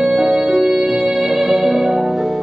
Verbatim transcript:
(no speech)